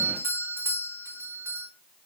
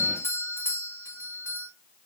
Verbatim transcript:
(no speech)